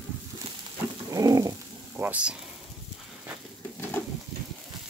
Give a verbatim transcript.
О, клас.